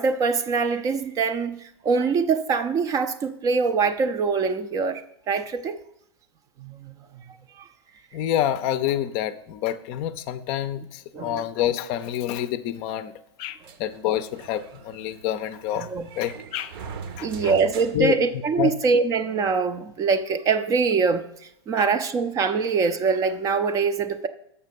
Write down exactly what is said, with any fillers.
their personalities, then only the family has to play a vital role in here, right, Ritik? Yeah, I agree with that. But you know, sometimes uh, girls' family only they demand that boys should have only government job, right? Yes, it, it can be seen in uh, like every uh, Maharashtrian family as well. Like nowadays, it dep-